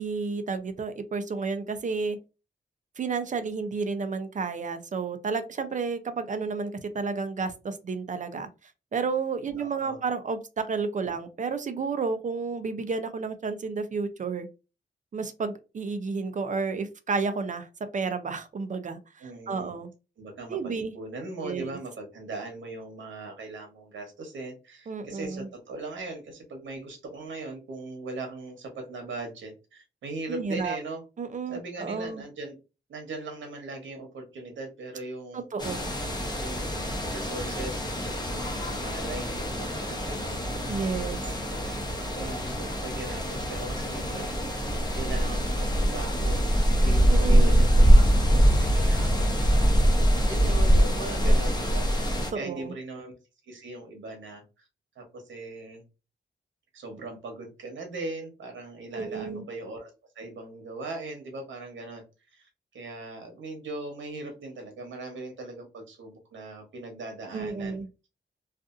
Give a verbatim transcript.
i tawag dito, i-pursue ngayon kasi financially hindi rin naman kaya. So, talag siyempre kapag ano naman kasi talagang gastos din talaga. Pero yun yung mga Oo. parang obstacle ko lang. Pero siguro kung bibigyan ako ng chance in the future, mas pag-iigihin ko or if kaya ko na sa pera ba kumbaga, Mm. oo. Kumbaga Maybe, mapag-ipunan mo, 'di ba, yes. mapaghandaan mo yung mga kailangan mong gastusin. Kasi sa Mm. totoo lang ngayon, kasi 'pag may gusto ka ngayon kung wala kang sapat na budget, mahirap din, Mahirap, eh, 'no? mm, Sabi nga nila totoo. nandiyan nandiyan lang naman lagi yung oportunidad pero yung Totoo. yung resources na-a-align, eh, Yes. kung maghihirapos ka kasi minsan kailangan mo ng trabaho, hindi Mm. mapipilit na mayaman. Yun yung mga gano'n, 'di ba? Kaya hindi mo Totoo. rin naman masisisi yung iba na tapos, eh, sobrang pagod ka na din, parang ilalaan mo Mm. pa yung oras mo sa ibang gawain, 'di ba, parang gano'n. Kaya medyo mahirap din talaga, marami rin talagang pagsubok na pinagdadaanan. Mm.